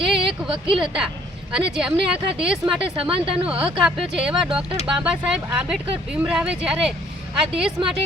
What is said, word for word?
જે એક વકીલ હતા અને જેમને આખા દેશ માટે સમાનતાનો હક આપ્યો છે એવા ડૉક્ટર બાબા સાહેબ આંબેડકર ભીમરાવે જ્યારે આ દેશ માટે